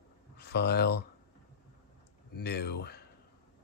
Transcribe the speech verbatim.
File, new.